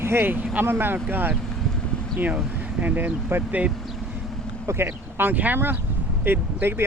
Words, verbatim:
hey, I'm a man of God, you know, and then, but they, okay, on camera, it, they could be